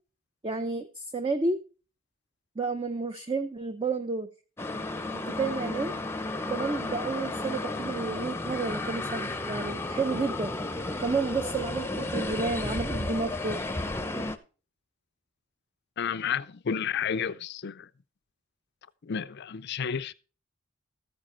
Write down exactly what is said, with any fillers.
يعني السنة دي بقى من المرشحين للبالون دور، أنت فاهم يعني إيه؟ وكمان ده أول سنة تاخد مية حاجة والّا كام سنة، يعني حلو جدًا، وكمان بُص لعيبة إنتر ميلان وعمل إيه في دي ماركو. أنا معاك في كل حاجة، بس ما أنت شايف